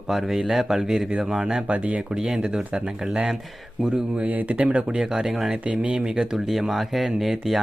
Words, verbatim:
பார்வையில் பல்வேறு விதமான பதியக்கூடிய இந்த ஒரு தருணங்களில் குரு திட்டமிடக்கூடிய காரியங்கள் அனைத்தையுமே மிக துல்லியமாக நேர்த்தியான